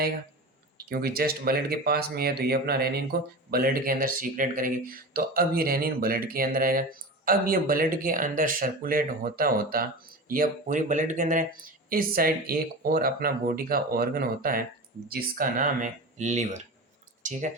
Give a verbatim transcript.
आएगा, क्योंकि chest blood के पास में है तो ये अपना रेनिन को ब्लड के अंदर सीक्रेट करेगी। तो अब ये रेनिन ब्लड के अंदर आएगा। अब ये ब्लड के अंदर सर्कुलेट होता होता ये पूरी ब्लड के अंदर है। इस साइड एक और अपना बॉडी का ऑर्गन होता है जिसका नाम है लीवर, ठीक है।